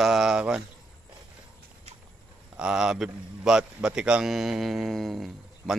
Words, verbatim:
uh, kan uh, bat batikang